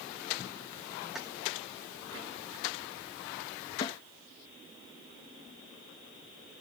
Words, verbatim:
(no speech)